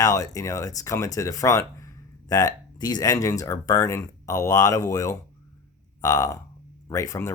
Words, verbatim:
now it, you know, it's coming to the front that these engines are burning a lot of oil uh, right from the